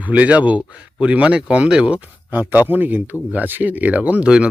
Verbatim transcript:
ভুলে যাব, পরিমাণে কম দেব, তখনই কিন্তু গাছের এরকম দৈন্য